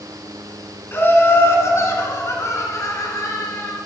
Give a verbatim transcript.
(no speech)